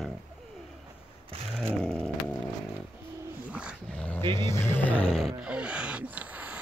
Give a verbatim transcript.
तेरी वीडियो बना रहा हूं मैं।